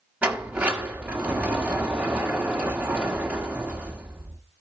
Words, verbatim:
(no speech)